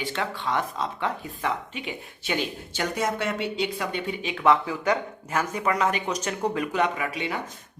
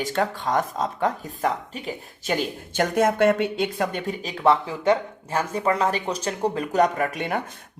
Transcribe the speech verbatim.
इसका खास आपका हिस्सा। ठीक है, चलिए चलते हैं आपका यहाँ पे एक शब्द या फिर एक वाक्य उत्तर। ध्यान से पढ़ना हर एक क्वेश्चन को, बिल्कुल आप रट लेना।